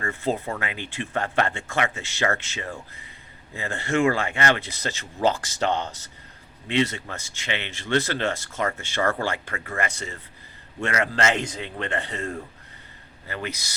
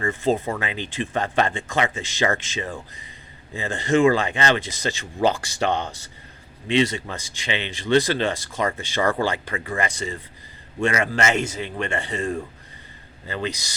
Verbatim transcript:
four four nine eight two five five, the Clark the Shark Show. Yeah, the Who are like, ah, we're just such rock stars. Music must change. Listen to us, Clark the Shark. We're like progressive. We're amazing with the Who. And we